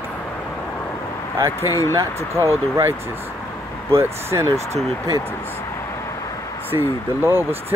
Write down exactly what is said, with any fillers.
I came not to call the righteous, but sinners to repentance. See, the Lord was telling